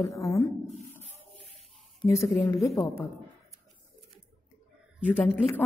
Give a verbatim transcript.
on, new screen will be pop up. You can click on